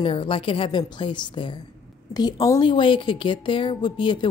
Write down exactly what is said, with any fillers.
like it had been placed there. The only way it could get there would be if it